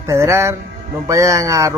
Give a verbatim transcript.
pedrar, no vayan a